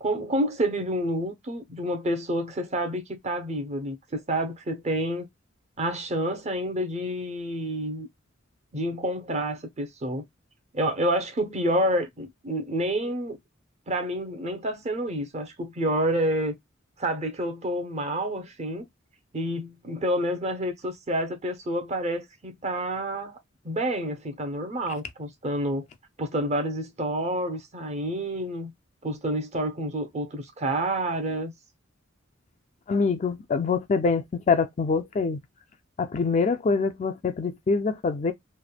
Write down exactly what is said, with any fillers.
Como como que você vive um luto de uma pessoa que você sabe que está viva ali, que você sabe que você tem a chance ainda de de encontrar essa pessoa? Eu eu acho que o pior n nem para mim nem está sendo isso, eu acho que o pior é saber que eu estou mal, assim, e pelo menos nas redes sociais a pessoa parece que está bem, assim, está normal, postando postando vários stories, saindo, postando story com os ou outros caras. Amigo, eu vou ser bem sincera com você. A primeira coisa que você precisa fazer